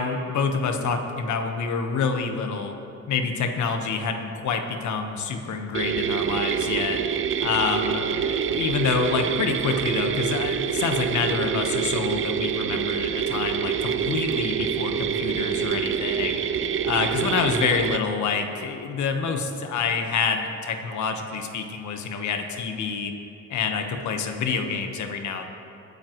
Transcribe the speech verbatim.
both of us talking about when we were really little, maybe technology hadn't quite become super ingrained in our lives yet. Um, even though, like, pretty quickly, though, because it sounds like neither of us are so old that we remember it at a time, like, completely before computers or anything. Because uh, when I was very little, like, the most I had, technologically speaking, was, you know, we had a T V, and I could play some video games every now and then.